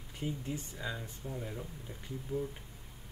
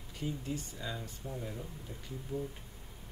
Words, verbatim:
click this uh, small arrow, the clipboard